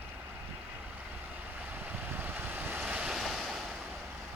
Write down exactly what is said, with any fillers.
(no speech)